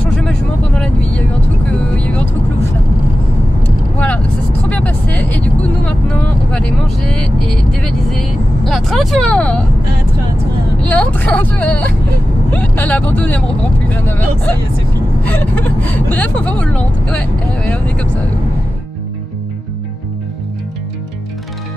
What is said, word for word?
changé ma jument pendant la nuit. Il y a eu un truc, euh, il y a eu un truc louche là. Voilà, ça s'est trop bien passé. Et du coup, nous maintenant, on va aller manger et dévaliser la train-train. Un train-train. Le train-train. Elle abandonne, elle me reprend plus. Rien à voir. Non, ça y est, c'est fini. Bref, on va au Hollande. Ouais, ouais, on est comme ça.